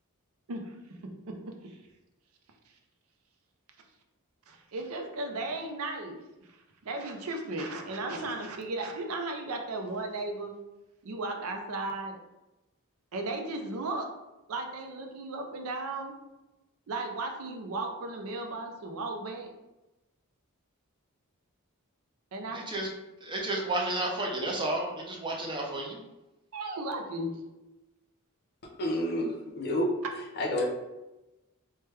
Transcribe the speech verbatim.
It's just because they ain't nice. They be tripping, and I'm trying to figure it out. You know how you got that one neighbor, you walk outside, and they just look like they looking you up and down, like watching you walk from the mailbox and walk back. And I They just they just watching out for you. That's all. They just watching out for you. ain't watching. Mm, nope. I go